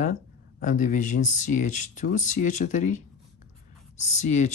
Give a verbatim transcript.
I'm division C H two, C H three, C H